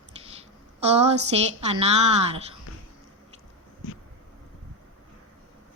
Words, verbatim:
अ से अनार।